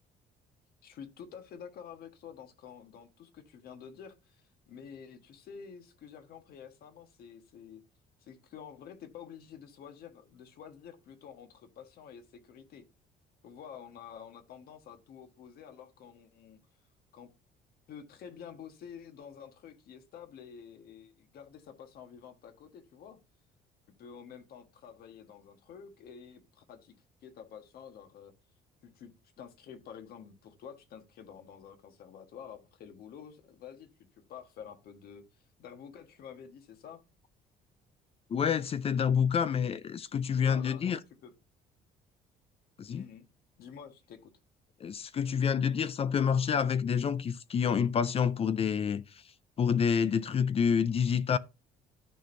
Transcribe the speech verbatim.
Je suis tout à fait d'accord avec toi dans ce qu'en- dans tout ce que tu viens de dire, mais tu sais, ce que j'ai compris récemment, c'est, c'est, c'est qu'en vrai, t'es pas obligé de choisir, de choisir plutôt entre passion et sécurité. Tu vois, on a, on a tendance à tout opposer alors qu'on qu'on peut très bien bosser dans un truc qui est stable et, et garder sa passion vivante à côté, tu vois. Tu peux en même temps travailler dans un truc et pratiquer ta passion. Genre, euh, tu tu- tu t'inscris, par exemple, pour toi, tu t'inscris dans, dans un conservatoire après le boulot. Vas-y, tu, tu pars faire un peu de d'arbouca, tu m'avais dit, c'est ça? Ouais, c'était Darbuka, mais ce que tu viens de Voilà, dire, tu peux. vas-y. Mhm. Dis-moi, je t'écoute. Ce que tu viens de dire, ça peut marcher avec des gens qui, qui ont une passion pour des, pour des, des trucs de digital